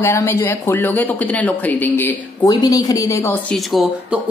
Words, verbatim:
वगैरह में जो है खोल लोगे तो कितने लोग खरीदेंगे, कोई भी नहीं खरीदेगा उस चीज को। तो